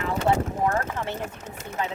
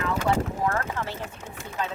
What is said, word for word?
now, but more are coming, as you can see by the